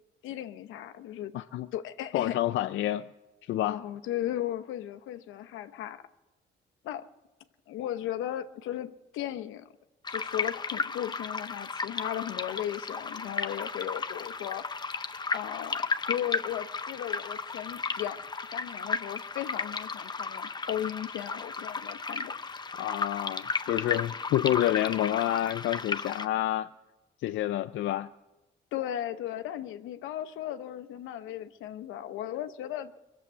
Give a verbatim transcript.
机灵一下，就是对创伤反应是吧？哦，对对，我会觉得会觉得害怕。那我觉得就是电影，就除了恐怖片的话，其他的很多类型，你看我也会有，比如说，呃，比如我我记得我前两三年的时候非常非常想看那种超英片，我不知道有没有看过。啊，就是复仇者联盟啊、钢铁侠啊这些的，对吧？对对，但你你刚刚说的都是些漫威的片子啊，我我觉得